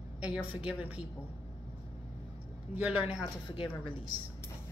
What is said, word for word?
and you're forgiving people. You're learning how to forgive and release.